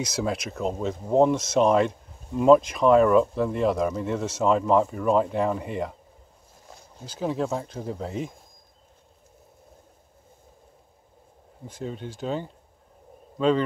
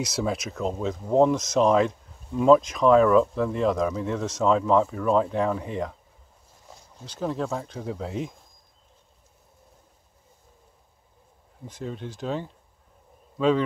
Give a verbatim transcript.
asymmetrical, with one side much higher up than the other. I mean, the other side might be right down here. I'm just going to go back to the bee and see what he's doing. Moving